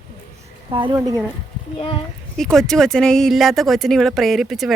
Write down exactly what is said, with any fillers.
പാല് കൊണ്ടിങ്ങനെ ഈ കൊച്ചു കൊച്ചിനെ ഈ ഇല്ലാത്ത കൊച്ചിനെ ഇവിടെ പ്രേരിപ്പിച്ച്